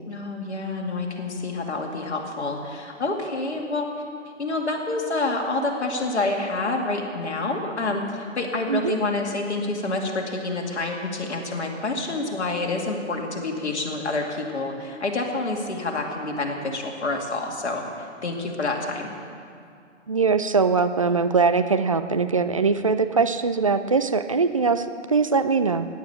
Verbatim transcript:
No, yeah, no, I can see how that would be helpful. Okay, well, you know, that was uh, all the questions I had right now. Um, but I really want to say thank you so much for taking the time to answer my questions, why it is important to be patient with other people. I definitely see how that can be beneficial for us all. So thank you for that time. You're so welcome. I'm glad I could help. And if you have any further questions about this or anything else, please let me know.